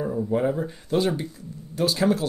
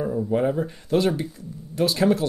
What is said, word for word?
or whatever, those are be those chemicals